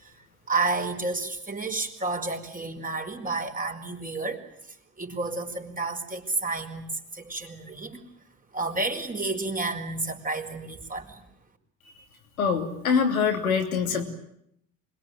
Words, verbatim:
I just finished Project Hail Mary by Andy Weir. It was a fantastic science fiction read, uh, very engaging and surprisingly funny. Oh, I have heard great things about.